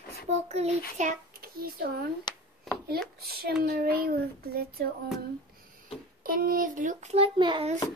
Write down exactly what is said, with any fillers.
sparkly tackies on. It looks shimmery with glitter on. And it looks like my